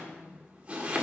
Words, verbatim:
(no speech)